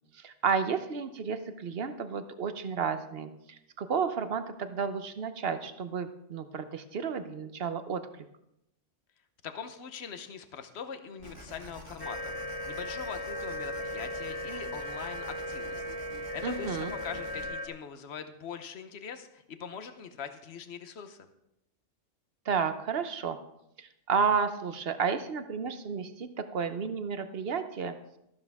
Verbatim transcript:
А если интересы клиента вот очень разные, с какого формата тогда лучше начать, чтобы, ну, протестировать для начала отклик? В таком случае начни с простого и универсального формата, небольшого открытого мероприятия или онлайн-активности. Это быстро Мгм. покажет, какие темы вызывают больше интерес и поможет не тратить лишние ресурсы. Так, хорошо. А слушай, а если, например, совместить такое мини-мероприятие